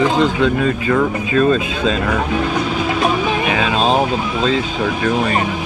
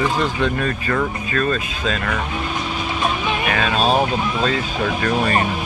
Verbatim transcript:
This is the new Jewish Center, and all the police are doing